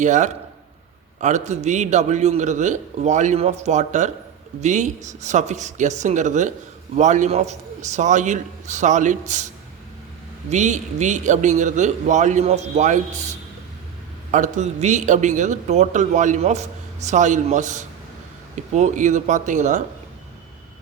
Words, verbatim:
ஏர். அடுத்து we டபிள்யூங்கிறது volume of water. We suffix எஸ்ங்கிறது volume of soil solids. We we அப்படிங்கிறது volume of voids. அடுத்தது we அப்படிங்கிறது total volume of soil mass. இப்போது இது பார்த்தீங்கன்னா